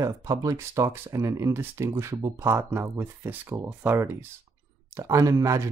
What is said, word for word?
of public stocks and an indistinguishable partner with fiscal authorities. The unimaginable